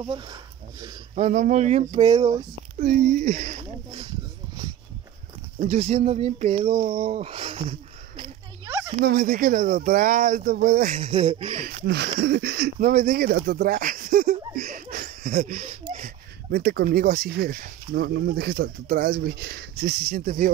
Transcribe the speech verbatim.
Andamos bien pedos. Yo sí ando bien pedo. No me dejen hasta atrás. No, puede... no, no me dejen hasta atrás. Vente conmigo así, Fer. No, no me dejes hasta atrás, güey. Sí, se siente feo.